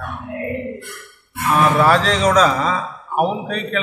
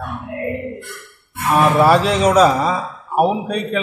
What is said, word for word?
ಆ ರಾಜೇಗೌಡ ಅವನ ಕೈ ಕೆಳಗೆ